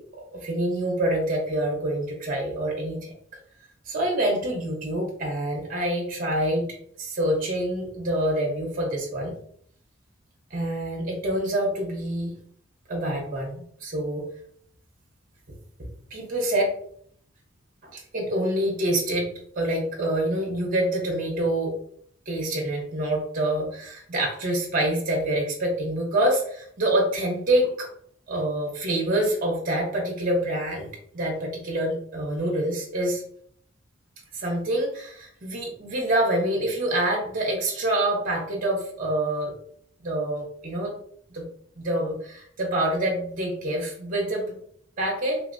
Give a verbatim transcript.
of any new product that we are going to try or anything. So I went to YouTube and I tried searching the review for this one, and it turns out to be a bad one. So people said it only tasted uh, like uh, you know you get the tomato taste in it, not the the actual spice that we are expecting, because the authentic uh, flavors of that particular brand, that particular uh, noodles is something we we love. I mean, if you add the extra packet of uh, the you know the the the powder that they give with the packet,